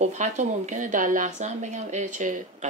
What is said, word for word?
خب حتی ممکنه در لحظه هم بگم چه